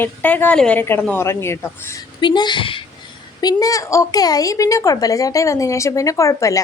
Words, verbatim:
എട്ടേകാല് വരെ കിടന്ന് ഉറങ്ങി കേട്ടോ. പിന്നെ പിന്നെ ഓക്കെ ആയി, പിന്നെ കുഴപ്പമില്ല. ചേട്ടായി വന്നതിന് ശേഷം പിന്നെ കുഴപ്പമില്ല.